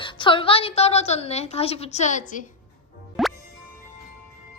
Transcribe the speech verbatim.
절반이 떨어졌네. 다시 붙여야지.